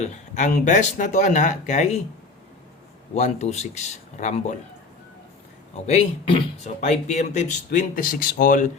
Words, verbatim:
Ang best na to ana kay one two six Rumble. Okay? So five P M tips, twenty-six all.